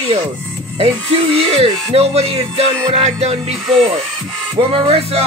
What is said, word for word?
videos. In two years, nobody has done what I've done before. For Marissa.